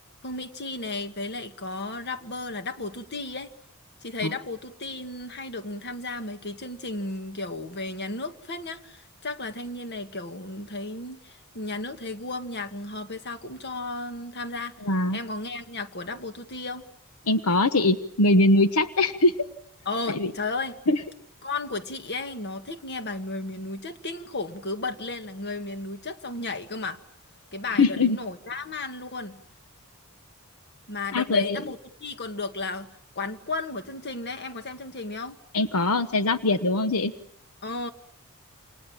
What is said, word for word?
Phương Mỹ Chi này, với lại có rapper là Double Tutti ấy. Chị thấy Double Tutti hay được tham gia mấy cái chương trình kiểu về nhà nước phết nhá. Chắc là thanh niên này kiểu thấy nhà nước thấy gu âm nhạc hợp hay sao cũng cho tham gia. Và Em có nghe nhạc của Double Tutti không? em có chị, người miền núi chất. Ờ, Tại vì trời ơi, con của chị ấy nó thích nghe bài người miền núi chất kinh khủng, cứ bật lên là người miền núi chất xong nhảy cơ mà. Cái bài đó đến nổi dã man luôn. Mà hát đợt đấy với Double Tutti còn được là quán quân của chương trình đấy, em có xem chương trình đấy không? em có xe giáp Việt đúng không chị? Ờ,